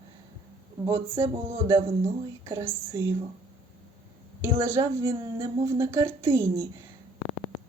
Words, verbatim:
бо це було давно й красиво. І лежав він немов на картині,